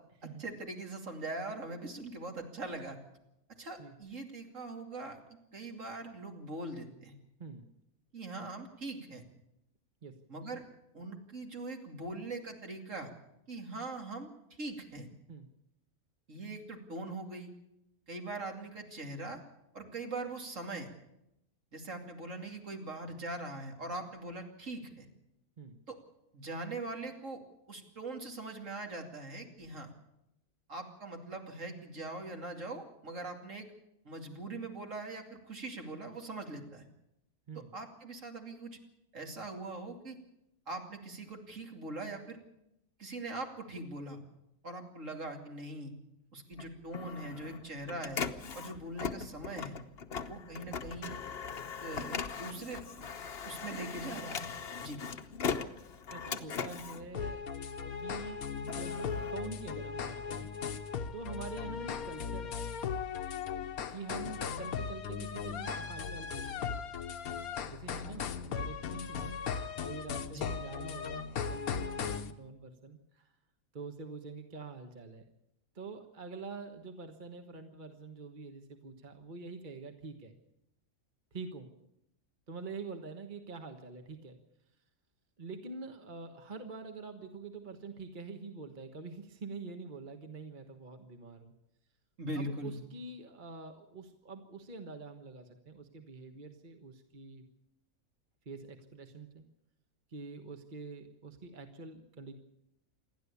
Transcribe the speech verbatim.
अच्छे तरीके से समझाया और हमें भी सुन के बहुत अच्छा लगा। अच्छा, जी। ये देखा होगा कि कई बार लोग बोल देते हैं हुँ, कि हाँ, हम ठीक हैं, यस। मगर उनकी जो एक बोलने का तरीका कि हाँ, हम ठीक हैं, हुँ, ये एक तो टोन हो गई। कई बार आदमी का चेहरा और कई बार वो समय, जैसे आपने बोला नहीं कि कोई बाहर जा रहा है और आपने बोला ठीक है, हुँ, तो जाने वाले को उस टोन से समझ में आ जाता है कि हाँ, आपका मतलब है कि जाओ या ना जाओ, मगर आपने एक मजबूरी में बोला है या फिर खुशी से बोला, वो समझ लेता है। तो हुँ। आपके भी साथ अभी कुछ ऐसा हुआ हो कि आपने किसी को ठीक बोला या फिर किसी ने आपको ठीक बोला और आपको लगा कि नहीं, उसकी जो टोन है, जो एक चेहरा है और जो बोलने का समय है, वो कहीं न कहीं एक दूसरे उसमें लेके जा रहा है? जी। देखिए, होता जो है कि टोन की अगर हम बात करें, तो हमारे यहाँ ना एक कल्चर है कि हम चलते-चलते किसी से भी हाल-चाल पूछते हैं। जैसे है ना, डायरेक्टली कोई रास्ते जी। में जा रहा होगा नोन पर्सन, तो उससे पूछेंगे क्या हाल-चाल है? तो अगला जो पर्सन है, फ्रंट पर्सन जो भी है जिससे पूछा, वो यही कहेगा ठीक है, ठीक हूँ। तो मतलब यही बोलता है ना कि क्या हाल-चाल है? ठीक है। लेकिन अ, हर बार अगर आप देखोगे तो पर्सन ठीक है ही बोलता है, कभी किसी ने ये नहीं बोला कि नहीं मैं तो बहुत बीमार हूँ। अब बिल्कुल। उसकी अ, उस अब उससे अंदाज़ा हम लगा सकते हैं उसके बिहेवियर से, उसकी फेस एक्सप्रेशन से कि उसके उसकी एक्चुअल कंडी